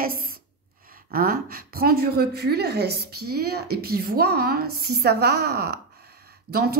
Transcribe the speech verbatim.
Hein? Prends du recul, respire, et puis vois hein, si ça va dans ton